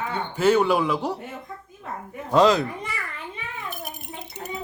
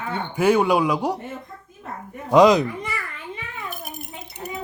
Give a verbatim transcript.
아, 배에 올라오려고? 배에 확 뛰면 안 돼. 아유.